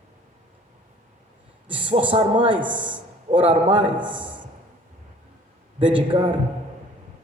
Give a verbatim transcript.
de se esforçar mais, orar mais, dedicar